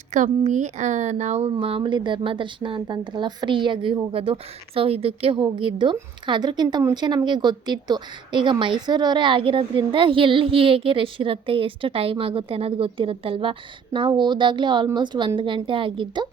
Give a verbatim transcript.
ಕಮ್ಮಿ ನಾವು ಮಾಮೂಲಿ ಧರ್ಮ ದರ್ಶನ ಅಂತಂತಾರಲ್ಲ ಫ್ರೀಯಾಗಿ ಹೋಗೋದು, ಸೊ ಇದಕ್ಕೆ ಹೋಗಿದ್ದು. ಅದಕ್ಕಿಂತ ಮುಂಚೆ ನಮಗೆ ಗೊತ್ತಿತ್ತು, ಈಗ ಮೈಸೂರವರೇ ಆಗಿರೋದ್ರಿಂದ ಎಲ್ಲಿ ಹೇಗೆ ರಶ್ ಇರುತ್ತೆ, ಎಷ್ಟು ಟೈಮ್ ಆಗುತ್ತೆ ಅನ್ನೋದು ಗೊತ್ತಿರುತ್ತಲ್ವ. ನಾವು ಹೋದಾಗಲೇ ಆಲ್ಮೋಸ್ಟ್ ಒಂದು ಗಂಟೆ ಆಗಿತ್ತು.